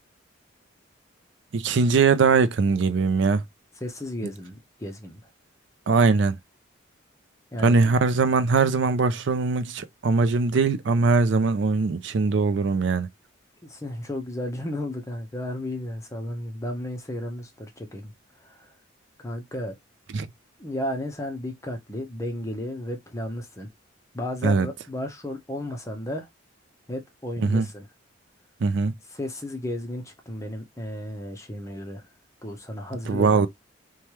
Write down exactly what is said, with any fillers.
İkinciye daha yakın gibiyim ya. Sessiz gezin, gezgin mi? Aynen. Hani Yani her zaman her zaman başrol olmak hiç amacım değil ama her zaman oyunun içinde olurum yani. kesin çok güzel cümle oldu kanka. Harbiydi yani sağlam gibi. Ben bunu Instagram'da story çekeyim. Kanka yani sen dikkatli, dengeli ve planlısın. Bazen ra- Evet. başrol olmasan da hep Hı hı. oyundasın. Hı hı. Sessiz gezgin çıktım benim eee, şeyime göre. Bu sana hazırladığım Wow.